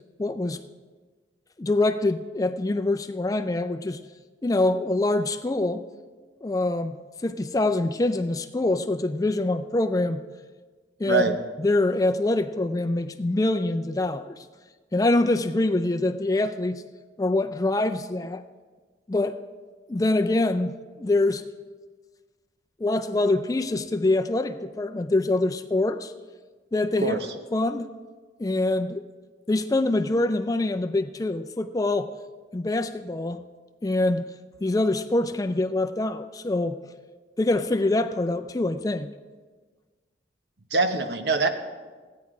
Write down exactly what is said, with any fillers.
what was directed at the university where I'm at, which is, you know, a large school, uh, fifty thousand kids in the school, so it's a Division One program, and right. their athletic program makes millions of dollars. And I don't disagree with you that the athletes are what drives that, but then again, there's lots of other pieces to the athletic department. There's other sports that they have to fund, and they spend the majority of the money on the big two, football and basketball, and these other sports kind of get left out. So they got to figure that part out too, I think. Definitely. No, that